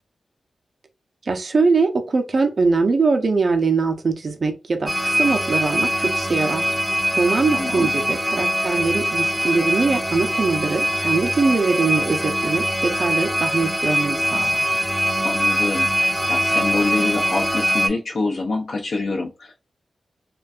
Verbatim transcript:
Ya, şöyle, okurken önemli gördüğün yerlerin altını çizmek ya da kısa notlar almak çok işe yarar. Roman bitince de karakterlerin ilişkilerini ve ana temaları kendi cümlelerinle özetlemek detayları daha net görmeni sağlar. Anladım. Ya sembolleri ve halk metinleri çoğu zaman kaçırıyorum.